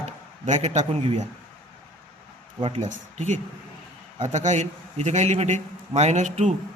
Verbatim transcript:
Bracket टाकून घेऊया वाटल्यास, ठीक आहे. आता काय येईल, इथे काय लिमिट आहे मायनस टू